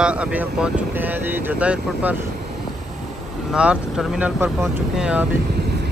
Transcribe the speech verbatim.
अभी हम पहुंच चुके हैं जी जद्दा एयरपोर्ट पर, नॉर्थ टर्मिनल पर पहुंच चुके हैं अभी।